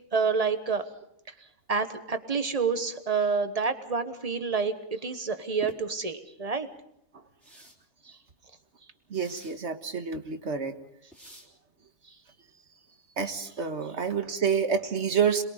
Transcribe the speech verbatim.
uh, like uh, ath- athlete shows uh, that one feel like it is here to stay, right? Yes, yes, absolutely correct. As uh, I would say, at leisure